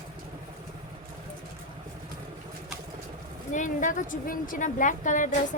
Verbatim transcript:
నేను ఇందాక చూపించిన బ్లాక్ కలర్ డ్రెస్